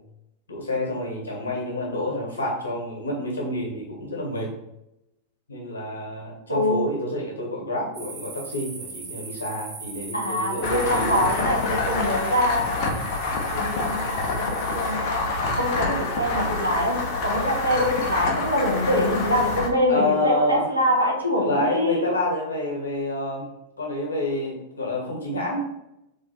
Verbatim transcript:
đỗ xe xong rồi chẳng may nếu mà đỗ thì nó phạt cho mất mấy trăm nghìn thì cũng rất là mệt. Nên là trong phố thì tôi xác định là tôi gọi Grab, gọi, gọi taxi, mà chỉ khi nào đi xa thì đến đến À, giữa. tôi trong đó là tôi cũng nhớ ra ông có thử xe là tự lái không? Có xe xe tự lái không? Bởi vì là tôi mê về cái xe Ờ, Tesla vãi tự chưởng luôn lái về ý. Thái Lan, về về ờ, con đấy về gọi là không chính hãng.